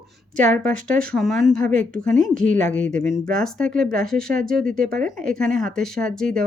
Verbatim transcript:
চারপাশটায় সমানভাবে একটুখানি ঘি লাগিয়ে দেবেন। ব্রাশ থাকলে ব্রাশের সাহায্যেও দিতে পারেন, এখানে হাতের সাহায্যেই দেওয়া